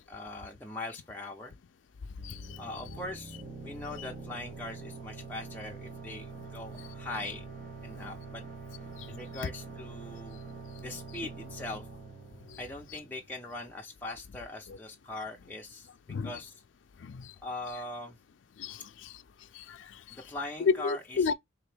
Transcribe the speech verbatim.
uh, the miles per hour. Uh, of course, we know that flying cars is much faster if they go high enough, but in regards to the speed itself, I don't think they can run as faster as this car is because uh, the flying car is